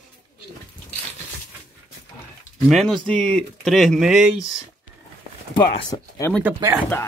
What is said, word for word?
Menos de três meses. Passa, é muito apertado.